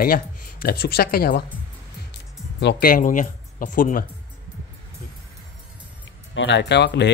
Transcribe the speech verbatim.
Đấy nha, đẹp xuất sắc cái nha bác. Lò keng luôn nha, nó full mà. Con này các bác để